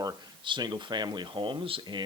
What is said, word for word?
single-family homes.